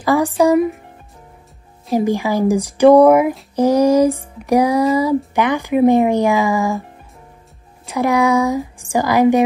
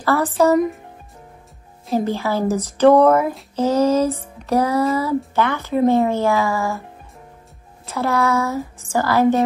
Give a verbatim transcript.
awesome. And behind this door is the bathroom area. Ta-da! So I'm very